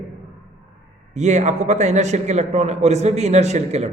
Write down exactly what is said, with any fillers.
ये आपको पता है इनर शेल के इलेक्ट्रॉन है और इसमें भी इनर शेल के इलेक्ट्रॉन